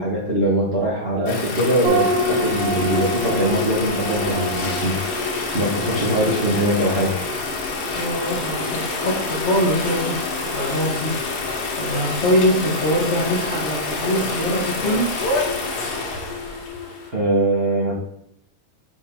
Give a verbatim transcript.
الحاجات اللي لو انت رايح على قد كده تاخد بيبقى في كمان لازم تاخدها ما تاخدش فيروس لازمات أو حاجة. خط خالص طيب الحوار ده هيلحق على كل الوقت كله؟ آه